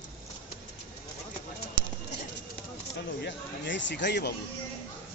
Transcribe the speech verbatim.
हो गया, यही सीखा ही है बाबू।